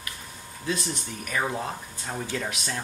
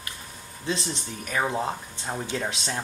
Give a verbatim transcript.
This is the airlock. That's how we get our sample